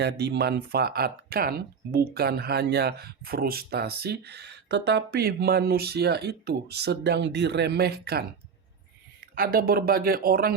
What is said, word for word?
dimanfaatkan, bukan hanya frustasi, tetapi manusia itu sedang diremehkan. Ada berbagai orang